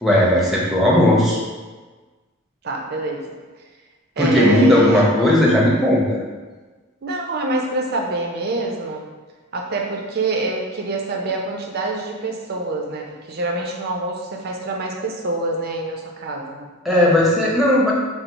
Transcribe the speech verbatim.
Ué, mas é pro almoço. Tá, beleza. Porque muda alguma É, coisa, já me conta. Não, é mais para saber mesmo, até porque eu queria saber a quantidade de pessoas, né? Porque geralmente no almoço você faz para mais pessoas, né, aí na sua casa. É, vai ser. Não, vai.